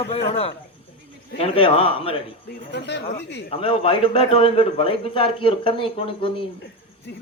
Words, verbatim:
कहन के हां हम रेडी हमें वो भाई बैठो बैठो बड़े विचार की और करने कोनी कोनी